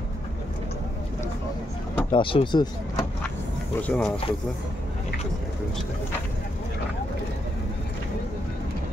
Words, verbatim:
Nachschuss. Wo ist der Nachschuss?